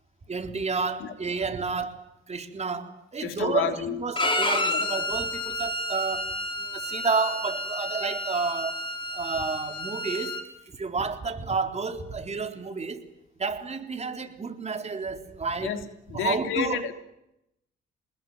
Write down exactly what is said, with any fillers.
N T R, A N R, Krishna. Eh, those Krishnamuraju. people, yeah, Krishna, those people are uh, mm, see the but other like uh, uh, movies. If you watch that uh, those heroes movies, definitely has a good messages like Yes, they how to created